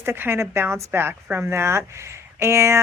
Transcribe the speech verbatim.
to kind of bounce back from that. And